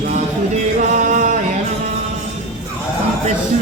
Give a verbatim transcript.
वासुदेवाय नमः।